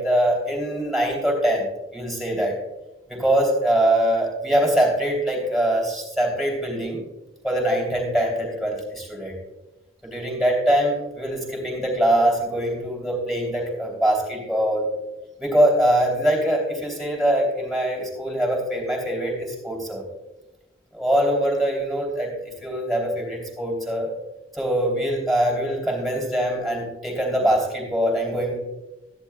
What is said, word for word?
the in ninth or tenth you'll say that because uh, we have a separate like uh, separate building for the ninth and tenth and twelfth student. So during that time we will skipping the class, going to the playing the uh, basketball because uh, like uh, if you say that in my school have a fa- my favorite is sports sir. All over the you know that if you have a favorite sports uh, so we'll uh, we will convince them and take on the basketball and going.